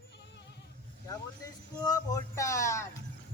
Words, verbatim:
क्या बोलते इसको? भोटान।